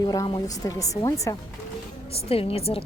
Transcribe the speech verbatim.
рамою в стилі сонця, стильні дзеркала.